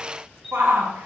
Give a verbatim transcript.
Wow.